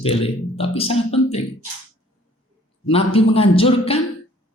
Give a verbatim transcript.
sepele, tapi sangat penting. Nabi menganjurkan